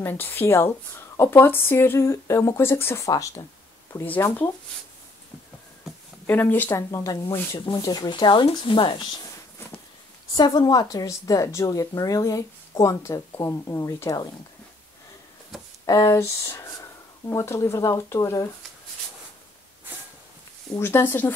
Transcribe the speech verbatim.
fiel, ou pode ser uma coisa que se afasta. Por exemplo, eu na minha estante não tenho muitas, muitas retellings, mas Seven Waters da Juliette Marillier conta como um retelling. As, um outro livro da autora, Os Danças na